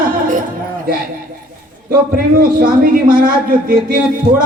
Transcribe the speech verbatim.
तो प्रेमियों स्वामी जी महाराज जो देते हैं थोड़ा